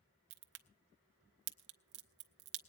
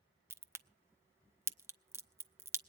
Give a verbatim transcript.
(no speech)